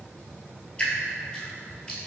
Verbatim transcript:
(no speech)